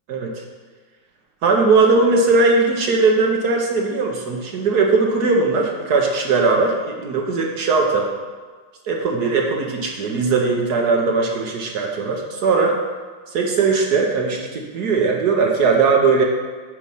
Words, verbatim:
Evet. Abi bu adamın mesela ilginç şeylerinden bir tanesi ne biliyor musun? Şimdi bu Apple'ı kuruyor bunlar. Birkaç kişi beraber. bin dokuz yüz yetmiş altı. İşte Apple bir, Apple iki çıkıyor. Lisa diye bir tane arada başka bir şey çıkartıyorlar. Sonra seksen üçte tabii şirket büyüyor ya. Diyorlar ki ya daha böyle